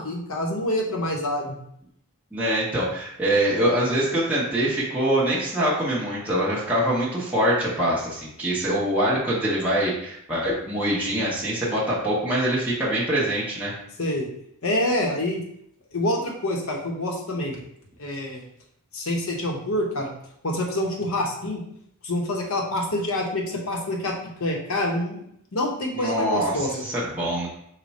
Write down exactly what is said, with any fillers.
aqui em casa não entra mais alho. Né, então, é, eu, às vezes que eu tentei, ficou, nem precisava comer muito, ela já ficava muito forte a pasta, assim, que esse- o alho quando ele vai, vai moidinho assim, você bota pouco, mas ele fica bem presente, né? Sei. É, aí, igual outra coisa, cara, que eu gosto também, é, sem ser de hambúrguer, cara, quando você vai fazer um churrasquinho, costumam fazer aquela pasta de alho, meio que você passa naquela picanha. Cara, não, não tem coisa mais Nossa, gostosa. isso é bom.